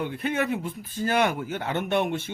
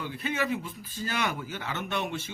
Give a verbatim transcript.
캘리그라피 무슨 뜻이냐? 이건 아름다운 것이고